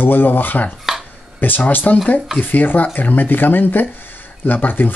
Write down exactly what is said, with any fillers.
Vuelvo a bajar, pesa bastante y cierra herméticamente la parte inferior.